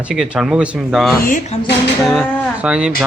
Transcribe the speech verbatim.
맛있게 잘 먹겠습니다. 예, 감사합니다. 네, 사장님.